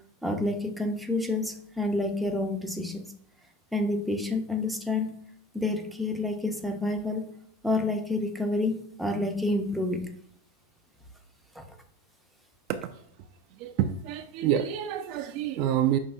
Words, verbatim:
or like a confusions and like a wrong decisions. When the patient understand their care like a survival or like a recovery or like a improving. Yeah. Um,